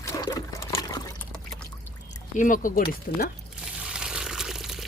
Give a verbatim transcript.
ఈ మొక్క కూడా ఇస్తున్నా.